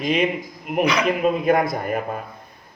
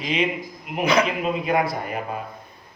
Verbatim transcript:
Mungkin pemikiran saya, Pak.